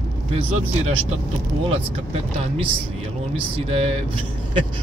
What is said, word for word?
bez obzira što Topolac kapetan misli, jer on misli da je